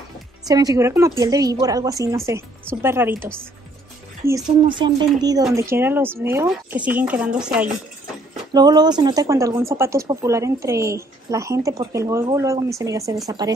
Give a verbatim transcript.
Se me figura como piel de víbora, algo así, no sé. Súper raritos. Y estos no se han vendido. Donde quiera los veo que siguen quedándose ahí. Luego, luego se nota cuando algún zapato es popular entre la gente, porque luego, luego mis amigas se desaparecen.